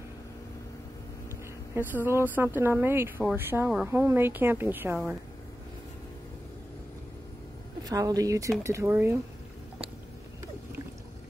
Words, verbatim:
This is a little something I made for a shower, a homemade camping shower. Follow the YouTube tutorial.